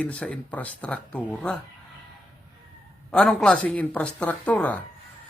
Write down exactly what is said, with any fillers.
sa infrastruktura. Anong klaseng infrastruktura?